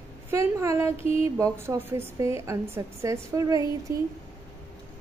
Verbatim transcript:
film हालांकि box office पे unsuccessful रही थी,